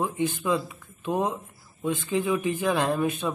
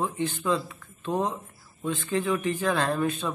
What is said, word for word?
तो इस पर तो उसके जो टीचर हैं मिस्टर